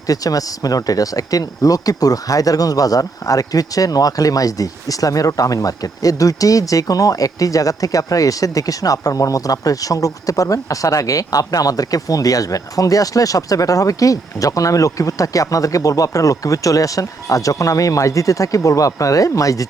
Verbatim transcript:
একটি হচ্ছে মেসেজ মিলন ট্রেডার্স, একটি লক্ষ্মীপুর হায়দারগঞ্জ বাজার, আরেকটি হচ্ছে নোয়াখালী মাইজদি ইসলামী রোড আমিন মার্কেট। এই দুইটি যে কোনো একটি জায়গা থেকে আপনারা এসে দেখে শুনে আপনার মন মতন আপনারা সংগ্রহ করতে পারবেন। আসার আগে আপনি আমাদেরকে ফোন দিয়ে আসবেন। ফোন দিয়ে আসলে সবচেয়ে বেটার হবে কি, যখন আমি লক্ষ্মীপুর থাকি আপনাদেরকে বলবো আপনারা লক্ষ্মীপুর চলে আসেন, আর যখন আমি মাইজদিতে থাকি বলবো আপনারা মাইজদি